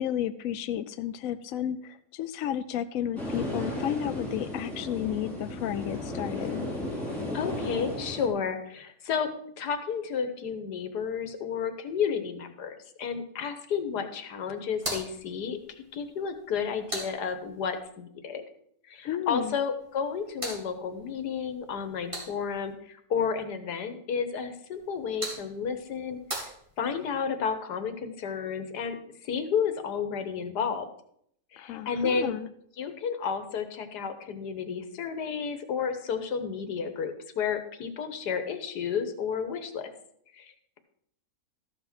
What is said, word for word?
really appreciate some tips on just how to check in with people and find out what they actually need before I get started. Okay, sure. So, talking to a few neighbors or community members and asking what challenges they see can give you a good idea of what's needed. Mm, Also, going to a local meeting, online forum, or an event is a simple way to listen, find out about common concerns, and see who is already involved. And then uh-huh. you can also check out community surveys or social media groups where people share issues or wish lists.